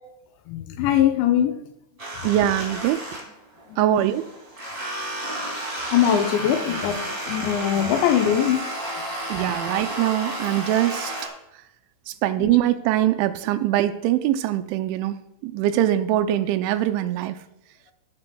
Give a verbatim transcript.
Hi, how are you? Yeah, I'm good. How are you? I'm also good, but uh, what are you doing? Yeah, right now I'm just spending my time up some, by thinking something, you know, which is important in everyone's life.